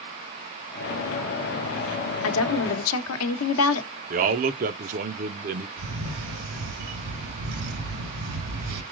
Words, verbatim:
I don't remember the check or anything about it. Yeah, I'll look up as long as it didn't.